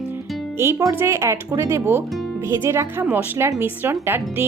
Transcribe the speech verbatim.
এই পর্যায়ে অ্যাড করে দেব ভেজে রাখা মশলার মিশ্রণটা